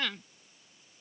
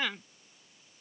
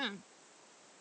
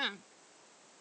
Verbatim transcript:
(no speech)